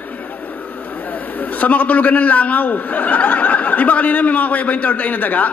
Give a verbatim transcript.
Sa mga tulugan ng langaw. Di ba kanina may mga kuya ba yung third eye na daga?